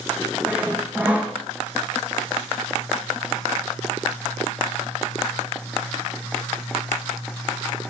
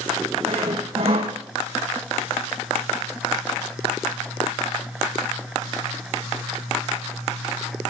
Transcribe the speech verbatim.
(no speech)